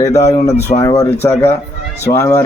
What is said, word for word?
వేదాయి ఉన్నది స్వామివారు ఇచ్చాక స్వామివారి